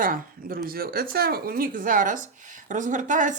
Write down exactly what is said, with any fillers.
Так, друзі, це у них зараз розгортається